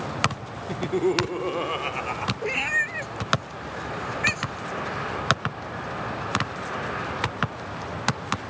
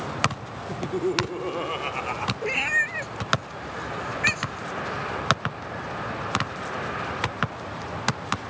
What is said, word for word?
(no speech)